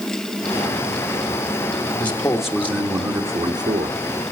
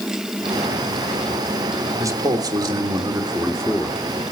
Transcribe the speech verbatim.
His pulse was in one hundred forty-four.